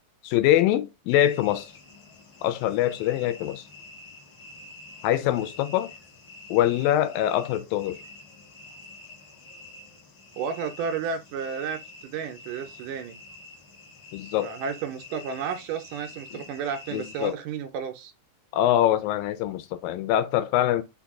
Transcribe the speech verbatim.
سوداني لعب في مصر. اشهر لاعب سوداني لعب في مصر. هيثم مصطفى ولا آه، اطهر الطاهر؟ وطن الطاهر لعب في لعب في السودان في الدوري السوداني. بالظبط. هيثم مصطفى انا ما اعرفش اصلا هيثم مصطفى كان بيلعب فين، بس هو بالظبط. تخمين وخلاص. اه هو طبعا هيثم مصطفى، يعني ده اكتر فعلا